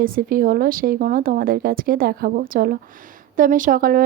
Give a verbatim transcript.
Recipe হলো সেইগুলো তোমাদের কাছে দেখাবো। চলো, তো আমি সকালবেলা